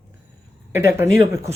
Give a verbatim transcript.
এটা একটা নিরপেক্ষ